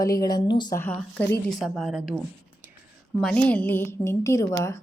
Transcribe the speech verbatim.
ಬಲಿಗಳನ್ನು ಸಹ ಖರೀದಿಸಬಾರದು. ಮನೆಯಲ್ಲಿ ನಿಂತಿರುವ